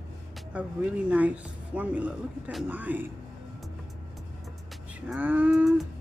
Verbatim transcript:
a really nice formula. Look at that line. Child.